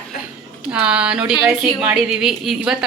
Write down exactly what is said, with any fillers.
ನೋಡಿ ಗೈಸ್, ಈಗ ಮಾಡಿದೀವಿ. ಇವತ್ತು